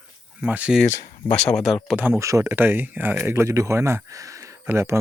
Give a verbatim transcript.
মাছির বাসা বাঁধার প্রধান উৎস এটাই। এগুলো যদি হয় না তাহলে আপনার